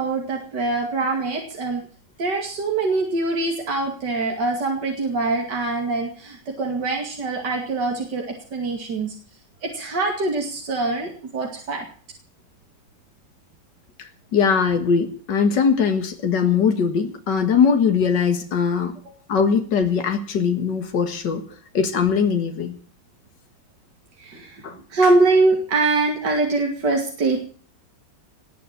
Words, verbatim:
About the uh, primates, um, there are so many theories out there, uh, some pretty wild, and then the conventional archaeological explanations. It's hard to discern what's fact. Yeah, I agree. And sometimes the more you dig, uh, the more you realize uh, how little we actually know for sure. It's humbling in a way. Humbling and a little frustrating.